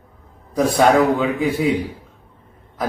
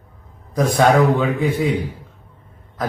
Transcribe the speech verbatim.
तर सारं उघडकीस येईल.